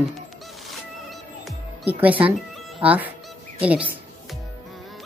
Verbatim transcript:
equation of ellipse.